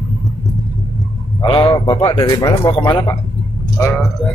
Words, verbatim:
Halo, Bapak dari mana? Mau kemana, Pak? Uh,